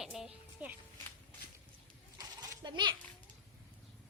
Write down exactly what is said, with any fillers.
เนี่ยเนี่ยแบบเนี้ย